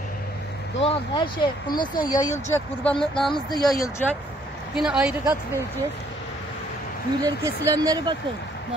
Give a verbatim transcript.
Doğal her şey. Bundan sonra yayılacak. Kurbanlıklarımız da yayılacak. Yine ayrı kat vereceğiz. Tüyleri kesilenlere bakın.